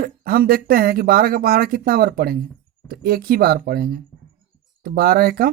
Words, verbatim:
हम देखते हैं कि बारह का पहाड़ा कितना बार पढ़ेंगे, तो एक ही बार पढ़ेंगे, तो बारह एकम